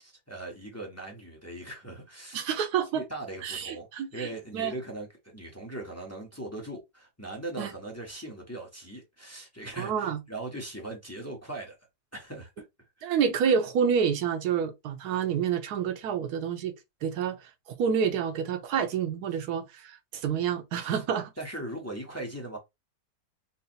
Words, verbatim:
呃，一个男女的一个最大的一个不同。因为女的对。可能女同志可能能坐得住，男的呢，可能就是性子比较急，这个啊。然后就喜欢节奏快的。但是你可以忽略一下，就是把它里面的唱歌跳舞的东西给它忽略掉，给它快进，或者说怎么样。但是如果一快进的话